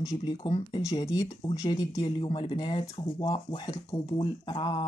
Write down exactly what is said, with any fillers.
نجيب لكم الجديد، والجديد ديال اليوم البنات هو واحد القبول رائع.